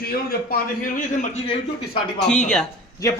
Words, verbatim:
ਛੇ ਹੋਣਗੇ ਪੰਜ ਛੇ ਹੋਣਗੇ ਜਿੱਥੇ ਮਰਜ਼ੀ ਗਏ ਝੋਟੀ ਸਾਡੀ ਵਾਪਸ ਠੀਕ ਆ ਜੇ